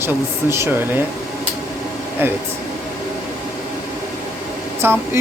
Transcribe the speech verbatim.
çalışsın şöyle. Evet. Tam